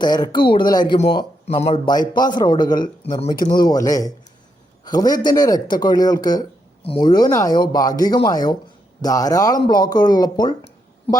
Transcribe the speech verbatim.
തിരക്ക് കൂടുതലായിരിക്കുമ്പോൾ നമ്മൾ ബൈപ്പാസ് റോഡുകൾ നിർമ്മിക്കുന്നത് പോലെ ഹൃദയത്തിൻ്റെ രക്തക്കൊഴലുകൾക്ക് മുഴുവനായോ ഭാഗികമായോ ധാരാളം ബ്ലോക്കുകൾ ഉള്ളപ്പോൾ